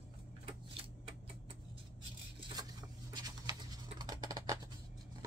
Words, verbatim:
(no speech)